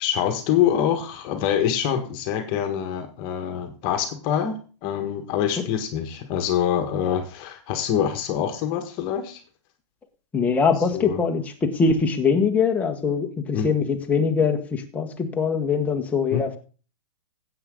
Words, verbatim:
Schaust du auch, weil ich schaue sehr gerne äh, Basketball, ähm, aber ich spiele es nicht. Also äh, hast du, hast du auch sowas vielleicht? Naja, So. Basketball jetzt spezifisch weniger, also interessiere Hm, mich jetzt weniger für Basketball, wenn dann so hm, eher